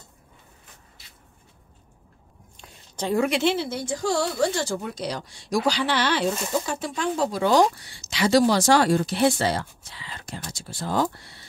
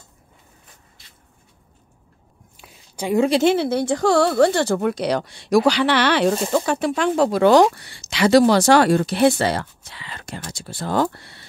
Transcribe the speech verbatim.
자, 요렇게 되는데 이제 흙 얹어줘 볼게요. 요거 하나 이렇게 똑같은 방법으로 다듬어서 요렇게 했어요. 자, 이렇게 해가지고서